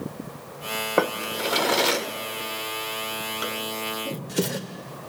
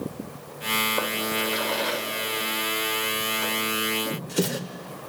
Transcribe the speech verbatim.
(no speech)